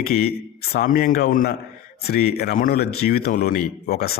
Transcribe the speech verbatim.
కి సామ్యంగా ఉన్న శ్రీ రమణుల జీవితంలోని ఒక